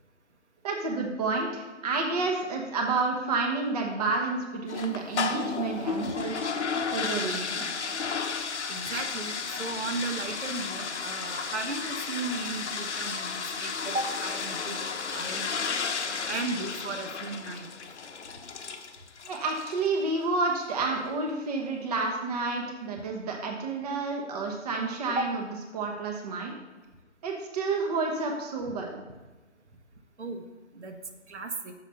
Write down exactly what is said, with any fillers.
That's a good point. I guess it's about finding that balance between the engagement and self preservation. Exactly. So on the lighter note, uh, have you seen any theater movies lately? I am I am due for a film night. I actually rewatched an old favorite last night, that is The Eternal or Sunshine of the Spotless Mind. It still holds up so well. Oh, that's classic.